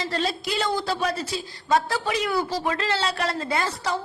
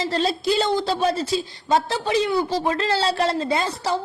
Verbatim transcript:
கீழே ஊத்த பார்த்துச்சு. மற்றபடி உப்பு போட்டு நல்லா கலந்துட்டேன். ஸ்டவ்